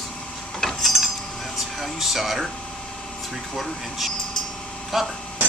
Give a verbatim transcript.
And that's how you solder three-quarter inch copper.